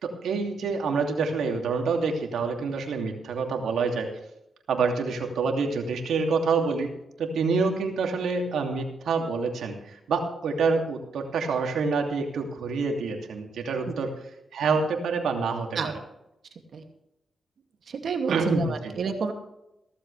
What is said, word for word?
তো এই যে আমরা যদি আসলে এই উদাহরণটাও দেখি তাহলে কিন্তু আসলে মিথ্যা কথা বলাই যায়। আবার যদি সত্যবাদী যুধিষ্ঠিরের কথাও বলি, তো তিনিও কিন্তু আসলে আ মিথ্যা বলেছেন বা ওইটার উত্তরটা সরাসরি না দিয়ে একটু ঘুরিয়ে দিয়েছেন। যেটার উত্তর জি। হ্যাঁ হতে পারে বা না হতে না, পারে। সেটাই। সেটাই বলছিলাম জি। আরকি। এরকম